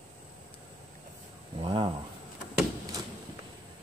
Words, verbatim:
Wow.